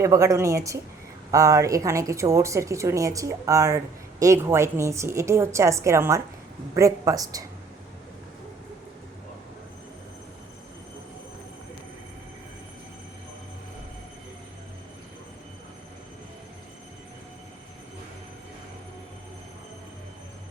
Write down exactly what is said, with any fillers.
Avocado নিয়েছি, আর এখানে কিছু ওটসের কিছু নিয়েছি, আর এগ হোয়াইট নিয়েছি। এটাই হচ্ছে আজকের আমার ব্রেকফাস্ট।